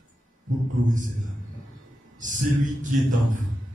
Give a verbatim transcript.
Pour clouer cela. Celui qui est en vous